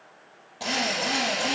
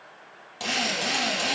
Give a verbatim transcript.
(no speech)